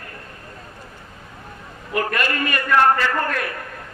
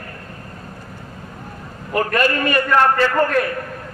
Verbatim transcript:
और डेयरी में यदि आप देखोगे